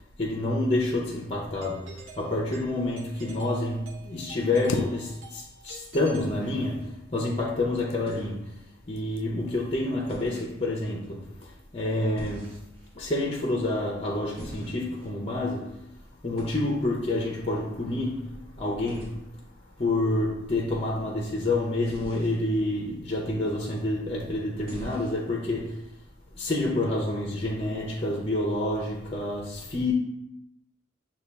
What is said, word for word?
ele não deixou de ser impactado. A partir do momento que nós estivermos, estamos na linha, nós impactamos aquela linha. E o que eu tenho na cabeça é que, por exemplo, é, se a gente for usar a lógica científica como base, o motivo por que a gente pode punir alguém por ter tomado uma decisão, mesmo ele já tendo as ações predeterminadas, é porque, seja por razões genéticas, biológicas, físicas,